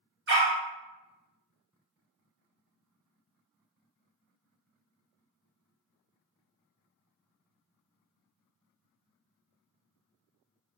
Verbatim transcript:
(no speech)